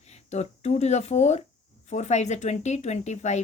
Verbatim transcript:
तो to to the four, four five ज़ा twenty, twenty five